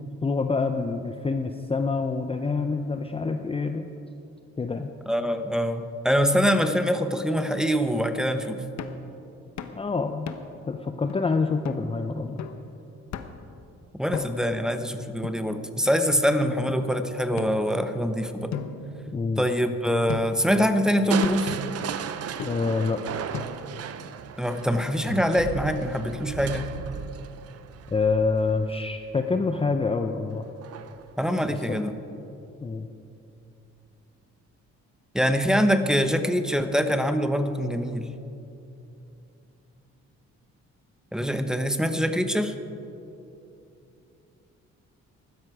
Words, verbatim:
طلوع بقى الفيلم السما وده جامد ده مش عارف ايه ده كده. اه اه، انا بستنى لما الفيلم ياخد تقييمه الحقيقي وبعد كده نشوف. اه فكرتني عايز اشوف اوبنهايمر والله. وانا صدقني انا عايز اشوف بيقول ايه برضه، بس عايز استنى محمله كواليتي حلوه وحاجه نظيفه بقى. مم. طيب آه، سمعت حاجه تاني توم كروز؟ آه لا. طب ما فيش حاجه علقت معاك، ما حبيتلوش حاجه؟ آه مش فاكر له حاجة أوي والله. حرام عليك يا جدع. مم. يعني في عندك جاك ريتشر ده كان عامله برضه كان جميل. الرجا- انت سمعت جاك ريتشر؟